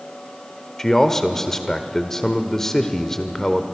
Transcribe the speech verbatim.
She also suspected some of the cities in Peloponnese